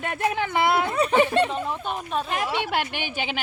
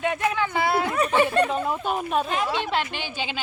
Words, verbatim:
Jagananna happy birthday Jagan